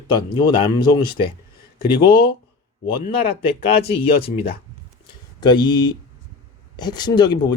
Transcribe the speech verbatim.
했던 요 남송 시대 그리고 원나라 때까지 이어집니다. 그러니까 이 핵심적인 부분